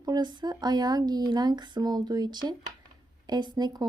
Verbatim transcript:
Burası ayağa giyilen kısım olduğu için esnek